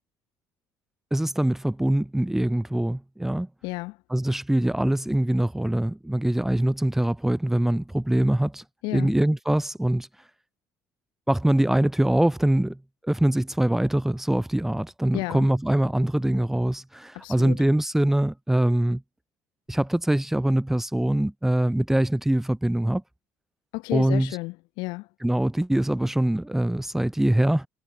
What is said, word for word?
Es ist damit verbunden irgendwo, ja? Ja. Also, das spielt ja alles irgendwie 'ne Rolle. Man geht ja eigentlich nur zum Therapeuten, wenn man Probleme hat wegen Ja. irgendwas und macht man die eine Tür auf, dann öffnen sich zwei weitere, so auf die Art. Dann Ja. kommen auf einmal andere Dinge raus. Also, in Absolut. dem Sinne, ähm ich habe tatsächlich aber 'ne Person, äh, mit der ich 'ne tiefe Verbindung habe Okay, sehr und schön. Ja. genau, die ist aber schon, äh, seit jeher